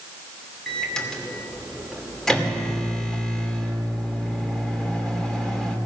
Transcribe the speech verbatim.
(no speech)